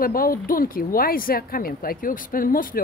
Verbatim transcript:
About donkey, why they are coming? Like you explain mostly